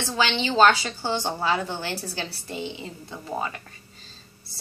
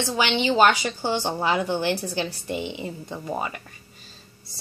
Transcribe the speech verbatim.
When you wash your clothes, a lot of the lint is going to stay in the water.